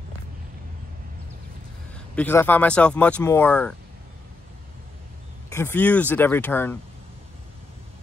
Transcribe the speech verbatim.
because I find myself much more confused at every turn.